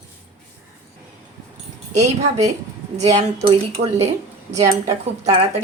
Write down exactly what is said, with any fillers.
এইভাবে জ্যাম তৈরি করলে জ্যামটা খুব তাড়াতাড়ি